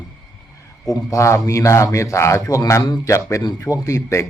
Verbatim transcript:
กุมภามีนาเมษาช่วงนั้นจะเป็นช่วงที่แตก